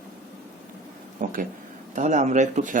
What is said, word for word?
ওকে, তাহলে আমরা একটু